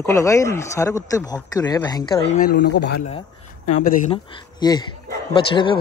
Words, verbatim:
को लगा ये सारे कुत्ते भौंक क्यों रहे हैं, भयंकर। अभी मैं लूना को बाहर लाया, यहाँ पे देखना ये बछड़े पे